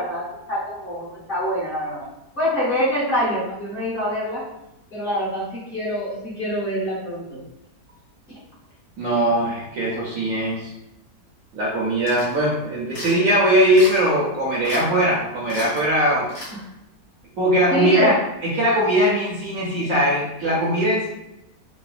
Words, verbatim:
Está buena, la verdad. Pues se ve en el trailer, no yo no he ido a verla, pero la verdad sí quiero, sí quiero verla pronto. No, es que eso sí es. La comida, pues, ese día voy a ir, pero comeré afuera, comeré afuera. Porque la comida, sí, es que la comida en sí en sí, ¿sabes? La comida es